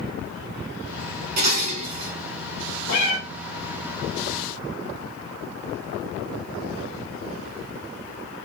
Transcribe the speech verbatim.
(no speech)